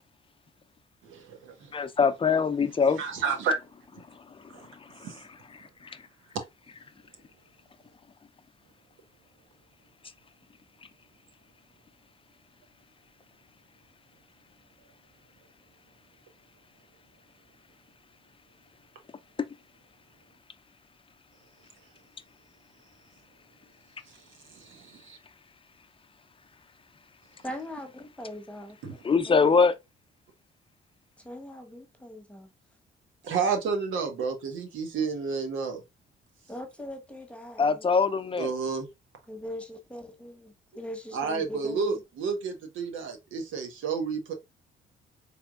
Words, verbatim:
Better stop playing with me, Toe. Turn your replays off. You say what? Turn your replays off. How I turn it off, bro? Because he keeps saying it ain't off. Go up to the three dots. I told him that. Uh-huh. And then she's All right, but look, look at the three dots. It says show replay.